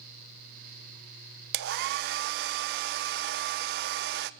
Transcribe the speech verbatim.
(no speech)